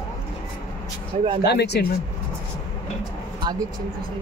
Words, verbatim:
काय मिक्स आगे चलते